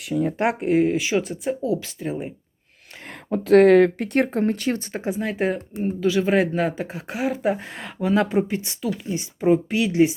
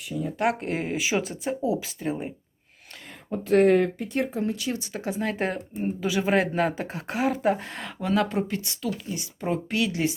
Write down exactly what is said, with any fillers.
Так? Що це? Це обстріли. От п'ятірка мечів – це така, знаєте, дуже вредна така карта. Вона про підступність, про підлість.